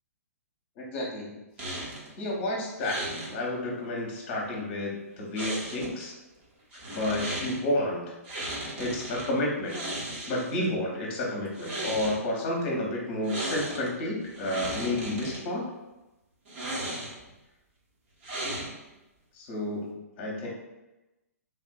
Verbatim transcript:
Exactly. He avoids that. I would recommend starting with The Way of Kings, but he warned it's a commitment. But we want it's a commitment, or for something a bit more self-contained, uh, maybe Mistborn. So I think